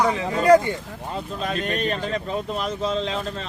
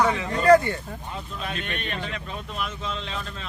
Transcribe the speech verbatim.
ప్రభుత్వం ఆదుకోవాలి లేకుంటే